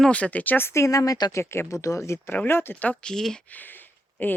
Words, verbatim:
Носити частинами, так як я буду відправляти, так і